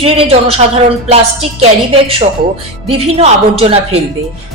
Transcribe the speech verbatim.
ট্রেনে জনসাধারণ plastic carry bag সহ বিভিন্ন আবর্জনা ফেলবে।